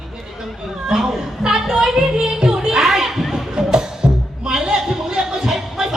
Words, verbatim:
สัตว์โดยที่ทีอยู่ดีหมายเลขที่มึงเรียกไม่ใช่ไม่